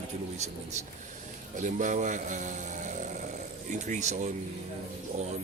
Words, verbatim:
continuation ones. Halimbawa, uh, increase on on